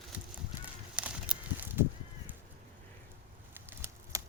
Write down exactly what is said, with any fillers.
(no speech)